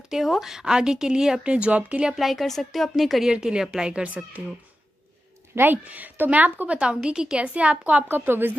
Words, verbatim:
सकते हो, आगे के लिए अपने जॉब के लिए अप्लाई कर सकते हो, अपने करियर के लिए अप्लाई कर सकते हो, राइट right? तो मैं आपको बताऊंगी कि कैसे आपको आपका प्रोविजनल